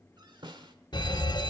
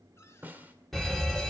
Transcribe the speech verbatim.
(no speech)